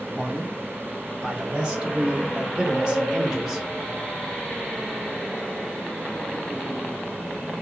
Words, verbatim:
one by the less degree of bitterness of images.